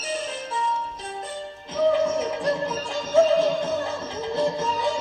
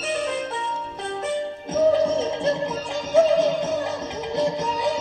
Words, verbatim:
(no speech)